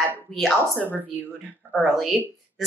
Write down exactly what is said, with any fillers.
We also reviewed early. This